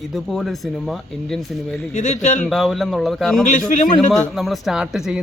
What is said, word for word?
ഇതുപോലൊരു cinema Indian സിനിമയിൽ ഉണ്ടാവില്ല എന്നുള്ളത് കാരണം സിനിമ നമ്മൾ സ്റ്റാർട്ട് ചെയ്യുന്ന